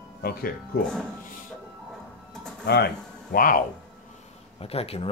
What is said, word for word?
Okay, cool. All right. Wow. That guy can really